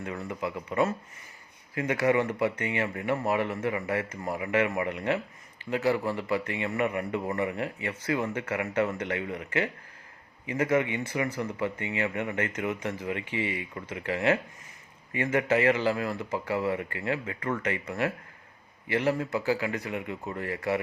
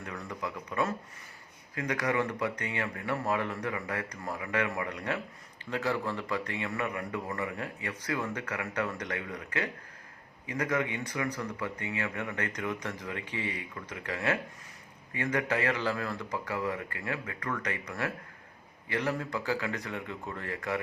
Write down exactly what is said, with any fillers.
இந்த வந்து பார்க்க போகிறோம். இந்த கார் வந்து பார்த்தீங்க அப்படின்னா மாடல் வந்து ரெண்டாயிரத்தி மா ரெண்டாயிரம் மாடலுங்க. இந்த காருக்கு வந்து பார்த்தீங்க அப்படின்னா ரெண்டு ஓனருங்க. எஃப்சி வந்து கரண்ட்டாக வந்து லைவில் இருக்குது. இந்த காருக்கு இன்சூரன்ஸ் வந்து பார்த்தீங்க அப்படின்னா ரெண்டாயிரத்தி இருபத்தஞ்சு வரைக்கும் கொடுத்துருக்காங்க. இந்த டயர் எல்லாமே வந்து பக்காவாக இருக்குங்க. பெட்ரோல் டைப்புங்க. எல்லாமே பக்கா கண்டிஷனில் இருக்கக்கூடிய கார்.